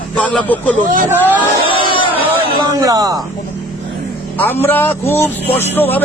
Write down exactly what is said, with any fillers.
বাংলা পক্ষ লড়ছে। বাংলা আমরা খুব স্পষ্টভাবে